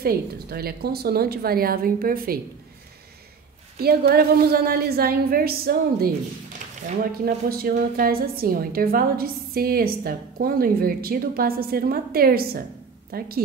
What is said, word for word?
perfeitos. Então, ele é consonante variável imperfeito. E agora vamos analisar a inversão dele. Então, aqui na apostila traz assim, ó, intervalo de sexta, quando invertido, passa a ser uma terça. Tá aqui.